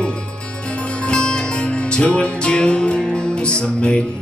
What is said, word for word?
to undo some made